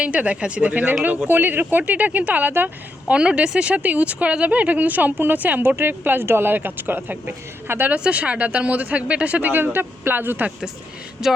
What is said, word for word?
ডিজাইনটা দেখাচ্ছি দেখেন, এগুলো কোটিটা কিন্তু আলাদা অন্য ড্রেসের সাথে ইউজ করা যাবে। এটা কিন্তু সম্পূর্ণ হচ্ছে এমব্রয়ডারি প্লাস ডলারের কাজ করা থাকবে। হাতার হচ্ছে শার্ট হাতার মধ্যে থাকবে, এটার সাথে কিন্তু একটা প্লাজো থাকতেছে।